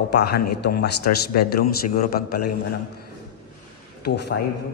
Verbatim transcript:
Upahan itong master's bedroom. Siguro pagpalagay mo ng two point five.